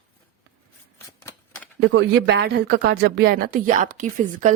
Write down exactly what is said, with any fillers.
देखो ये bad health का कार्ड जब भी आए ना तो ये आपकी फिजिकल